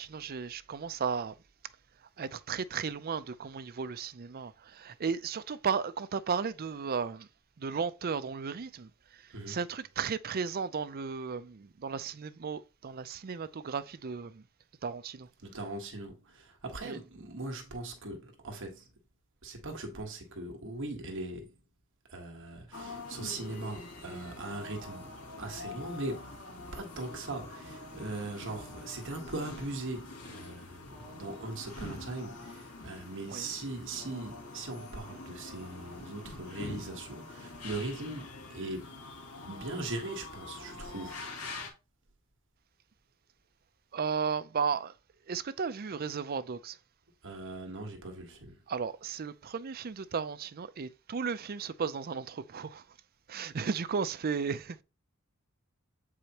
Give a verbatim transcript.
Sinon, je, je commence à, à être très très loin de comment il voit le cinéma. Et surtout, par, quand tu as parlé de, euh, de lenteur dans le rythme, mm-hmm. c'est un truc très présent dans, le, dans, la, cinémo, dans la cinématographie de, de Tarantino. De Tarantino. Après, oui. moi je pense que, en fait, c'est pas que je pense, c'est que oui, elle est, euh, son cinéma euh, a un rythme assez lent, mais pas tant que ça. Euh, genre, c'était un peu abusé euh, dans Once Upon a Time, euh, mais oui. si, si, si on parle de ces autres réalisations, le rythme est bien géré, je pense, je trouve. Euh, bah, est-ce que tu as vu Reservoir Dogs? Euh, non, j'ai pas vu le film. Alors, c'est le premier film de Tarantino et tout le film se passe dans un entrepôt. Du coup, on se fait...